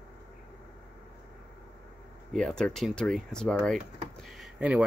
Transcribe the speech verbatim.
Yeah, thirteen three. That's about right. Anyway.